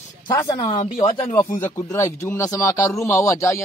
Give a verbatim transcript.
Sasa nawaambia wacha niwafunze kudrive. Juu mnasema Karuruma au ajai